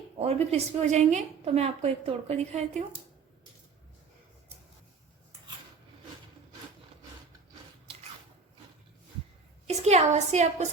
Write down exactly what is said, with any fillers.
और भी क्रिस्पी हो जाएंगे। तो मैं आपको एक तोड़कर दिखा देती हूँ। इसकी आवाज़ से आपको